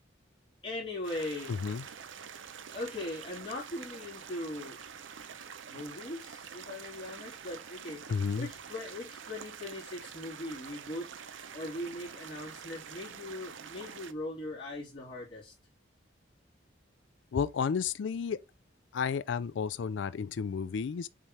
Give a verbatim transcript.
Anyway, Mm-hmm. okay, I'm not really into movies, if I'm gonna be honest, but okay, Mm-hmm. which tw- which twenty twenty-six movie reboot or remake announcement made you made you roll your eyes the hardest? Well, honestly, I am also not into movies.